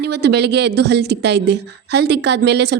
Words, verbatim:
ಇವತ್ತು ಬೆಳಿಗ್ಗೆ ಎದ್ದು ಹಲ್ಲು ತಿಕ್ತಾ ಇದ್ದೆ. ಹಲ್ಲು ತಿಕ್ಕಾದ್ಮೇಲೆ ಸ್ವಲ್ಪ